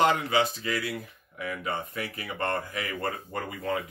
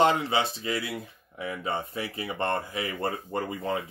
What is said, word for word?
A lot of investigating and uh, thinking about, hey, what what do we want to do?